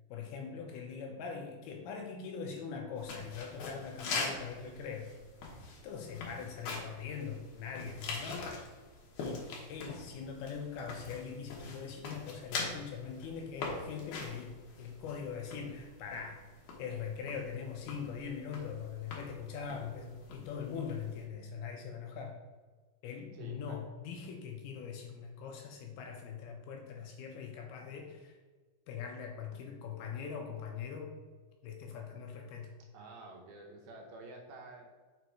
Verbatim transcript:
Por ejemplo, que él diga, pare, que, pare que quiero decir una cosa, y no tocar la campana para que cree. Entonces, paren, salen corriendo, nadie. ¿no? Y él, siendo tan educado, si alguien dice quiero decir una cosa, él escucha, no entiende que hay gente que el código de decir, para, es recreo, tenemos cinco o diez minutos, después te escuchamos, y todo el mundo lo entiende eso, nadie se va a enojar. Él, sí. no, dije que quiero decir una cosa, se para frente a la puerta, la cierra y es capaz de pegarle a cualquier compañero o compañero le esté faltando el respeto. Ah, ok, o sea, todavía está